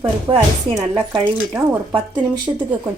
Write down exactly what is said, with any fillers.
பருப்பு அரிசியை நல்லா கழுவிட்டோம். ஒரு பத்து நிமிஷத்துக்கு கொஞ்சம்